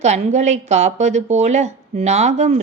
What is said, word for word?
கண்களை காப்பது போல நாகம்